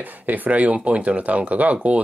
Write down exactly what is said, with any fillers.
フライオンポイントの単価が ご